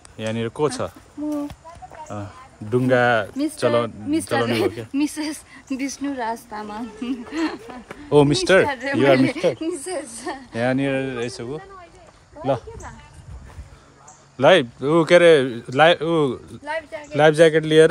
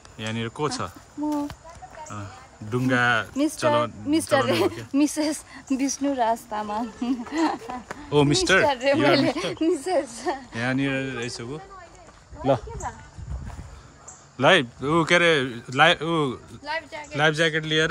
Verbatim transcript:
यहाँनिर को छ डुङ्गा चलाउने चलाउने हो के Mrs Vishnu Raj Tamang O mister you are mister Mrs यहाँनिर रहेछ को ल लाइभ उ के रे लाइभ उ लाइभ ज्याकेट लिएर